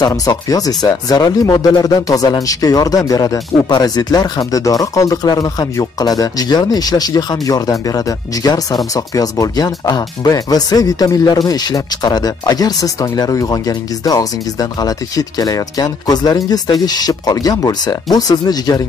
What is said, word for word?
Sarimsoq piyoz esa zararli moddalardan tozalanishga yordam beradi. U parazitlar hamda dori qoldiqlarini ham yo'q qiladi. Jigarni ishlashiga ham yordam beradi. Jigar sarimsoq piyoz bo'lgan A, B va C vitaminlarini ishlab chiqaradi. Agar siz tonglari uyg'onganingizda og'zingizdan g'alati hid kelayotgan, ko'zlaringiz tagi shishib qolgan bo'lsa, bu sizni jigaringiz